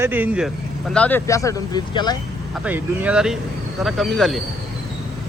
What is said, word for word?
Danger. पण जाऊ दे, त्या साईडून ब्रिज केलाय. आता ही दुनियादारी जरा कमी झाली.